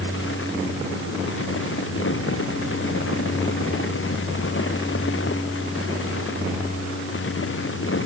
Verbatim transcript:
(no speech)